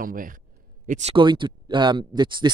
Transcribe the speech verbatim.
somewhere. It's going to um, this, this